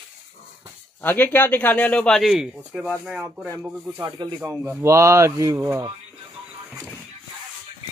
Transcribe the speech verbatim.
आगे क्या दिखाने वाले हो बाजी? उसके बाद मैं आपको रैम्बो के कुछ आर्टिकल दिखाऊंगा। वाह जी वाह।